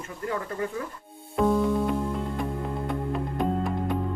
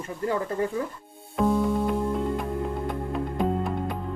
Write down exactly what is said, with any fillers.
সব দিনে অর্ডারটা করে ফেলো।